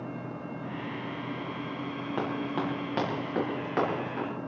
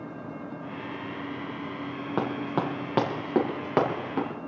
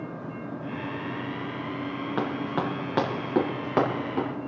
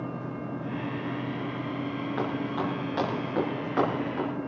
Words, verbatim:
(no speech)